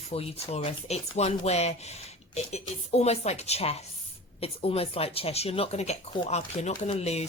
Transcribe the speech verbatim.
for you, Taurus. It's one where it, it's almost like chess. It's almost like chess. You're not going to get caught up. You're not going to lose.